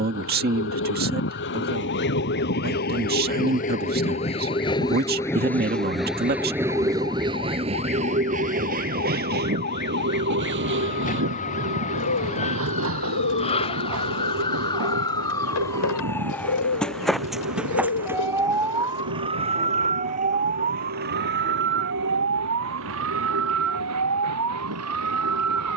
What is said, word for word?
which seemed to set aglow in shining cobblestones, which he had made a large collection of.